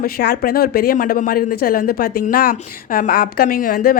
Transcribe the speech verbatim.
நம்ம ஷேர் பண்ணி ஒரு பெரிய மண்டபம் மாதிரி இருந்துச்சு. அதில் வந்து பார்த்திங்கன்னா அப்கமிங் வந்து